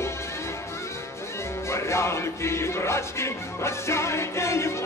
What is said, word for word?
Дворянки и грачки, прощайте, не